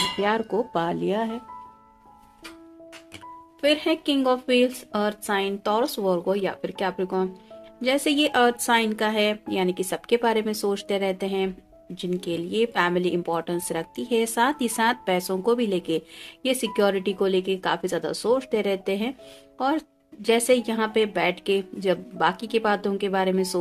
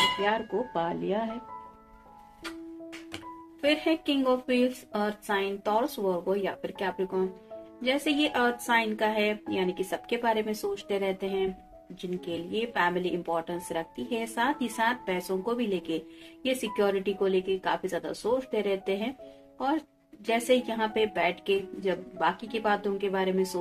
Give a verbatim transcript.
प्यार को पा लिया है। फिर है king of wheels, earth sign, taurus, वर्गो या फिर कैप्रिकॉर्न। जैसे ये अर्थ साइन का है, यानी कि सबके बारे में सोचते रहते हैं, जिनके लिए फैमिली इंपॉर्टेंस रखती है, साथ ही साथ पैसों को भी लेके, ये सिक्योरिटी को लेके काफी ज्यादा सोचते रहते हैं। और जैसे यहाँ पे बैठ के जब बाकी की बातों के बारे में